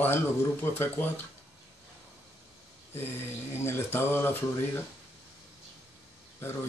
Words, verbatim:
en los grupos F cuatro eh, en el estado de la Florida, pero